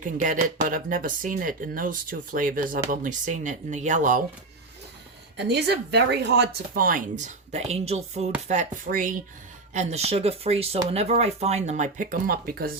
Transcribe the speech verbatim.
can get it, but I've never seen it in those two flavors. I've only seen it in the yellow. And these are very hard to find, the Angel Food fat-free and the sugar-free. So whenever I find them, I pick them up because